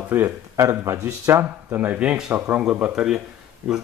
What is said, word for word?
R dwadzieścia, te największe, okrągłe baterie już